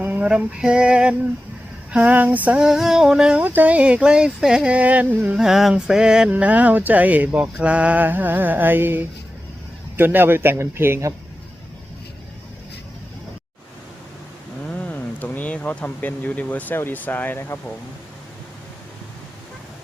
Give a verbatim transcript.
รำเพนห่างสาวหนาวใจใกล้แฟนห่างแฟนหนาวใจบอกคลายจนได้เอาไปแต่งเป็นเพลงครับอืมตรงนี้เขาทำเป็น Universal Design นะครับผม